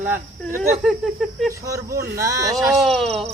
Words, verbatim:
সর্বনাশ।